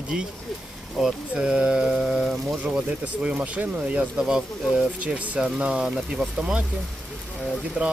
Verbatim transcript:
Дій. От, е, можу водити свою машину. Я здавав, е, вчився на напівавтоматі е, відразу.